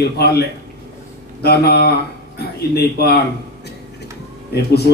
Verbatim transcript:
Ilpale dana ini pan epuso